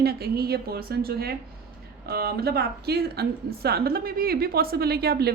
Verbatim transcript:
ना कहीं ये पर्सन जो है आ, मतलब आपके मतलब मे बी ये भी पॉसिबल है कि आप